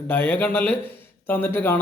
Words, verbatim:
Diagonal തന്നിട്ട് കാണാം.